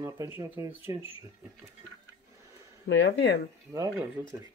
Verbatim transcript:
Na pęczniu to jest cięższy. No ja wiem. No, to też.